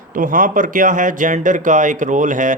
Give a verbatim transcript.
तो वहाँ पर क्या है, जेंडर का एक रोल है